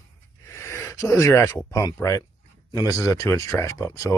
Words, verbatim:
So this is your actual pump, right? And this is a two inch trash pump. So